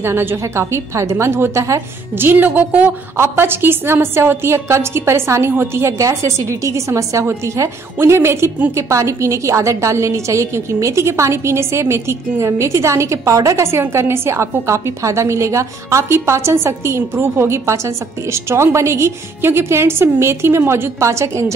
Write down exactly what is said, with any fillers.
दाना जो है काफी फायदेमंद होता है। जिन लोगों को अपच की समस्या होती है, कब्ज की परेशानी होती है, गैस एसिडिटी की समस्या होती है, उन्हें मेथी के पानी पीने की आदत डाल लेनी चाहिए, क्योंकि मेथी के पानी पीने से, मेथी मेथी दाने के पाउडर का सेवन करने से आपको काफी फायदा मिलेगा। आपकी पाचन शक्ति इंप्रूव होगी, पाचन शक्ति स्ट्रांग बनेगी, क्योंकि फ्रेंड्स मेथी में मौजूद पाचक एंजाइम